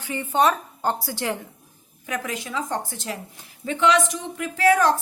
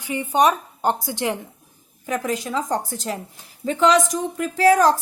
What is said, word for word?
free for oxygen, preparation of oxygen, because to prepare oxygen